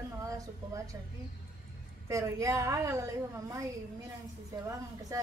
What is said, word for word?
no haga su covacha aquí. Pero ya hágala, le dijo mamá, y miren si se van, aunque sea